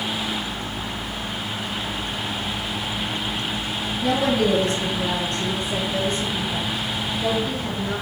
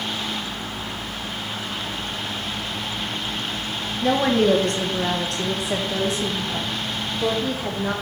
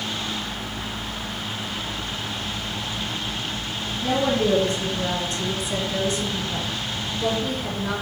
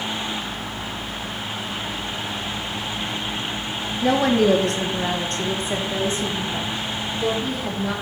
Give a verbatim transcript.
No one knew it was the reality except those who had. Though he had not